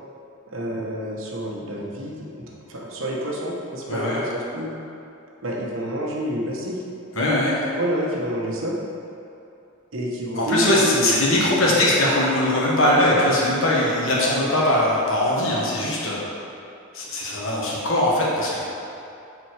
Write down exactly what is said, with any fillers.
Heu, sur une donne vide, enfin, sur les poissons Ouais, principalement ouais. parce que, bah, ils vont manger les plastiques. Ouais, ouais, ouais. Typiquement, il y en a qui vont manger ça et qui vont En plus, ouais, c'est c'est des microplastiques, c'est-à-dire qu'on ne le voit même pas à l'œil, tu vois? C'est même pas il l'absorbe pas par par envie, hein, c'est juste, heu, c'est c'est ça va dans son corps, en fait, parce que